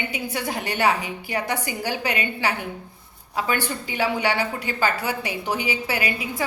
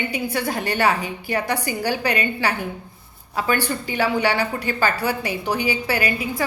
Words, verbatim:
पेरेंटिंगचं झालेलं आहे की आता सिंगल पेरेंट नाही, आपण सुट्टीला मुलांना कुठे पाठवत नाही, तोही एक पेरेंटिंगचा